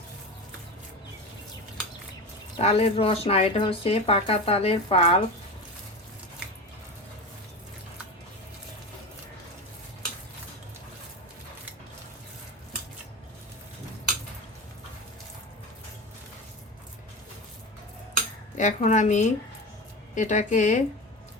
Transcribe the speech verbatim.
তালের রস না, এটা হচ্ছে পাকা তালের পাল্প। এখন আমি এটাকে